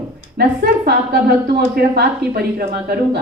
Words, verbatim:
मैं सिर्फ आपका भक्त हूं और सिर्फ आपकी परिक्रमा करूंगा।